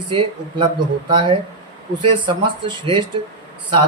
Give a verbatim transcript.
से उपलब्ध होता है, उसे समस्त श्रेष्ठ